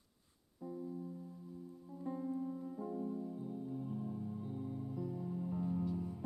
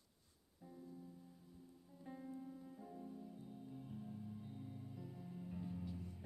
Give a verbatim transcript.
(no speech)